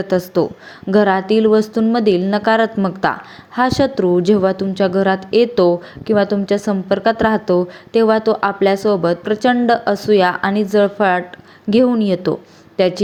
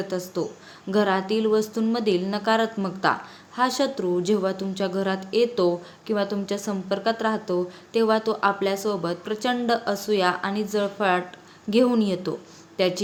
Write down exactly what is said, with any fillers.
असतो. घरातील वस्तूंमधील नकारात्मकता हा शत्रू जेव्हा तुमच्या घरात येतो किंवा तुमच्या संपर्कात राहतो तेव्हा तो आपल्यासोबत प्रचंड असूया आणि जळफळाट घेऊन येतो. त्याची